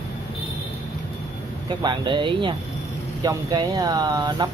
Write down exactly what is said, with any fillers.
Các bạn để ý nha, trong cái uh, nắp